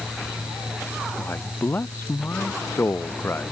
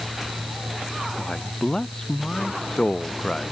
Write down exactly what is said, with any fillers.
Why, bless my soul, cried